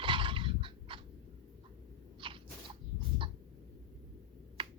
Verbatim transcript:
(no speech)